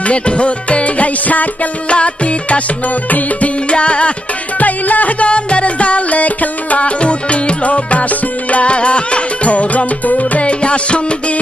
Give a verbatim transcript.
লেঠোতে গাইসা কেল্লা তিতাস নদী দিয়া তাইলা গঙ্গার জালে খেলা উঠিল বাসিয়া ধরম করে আসন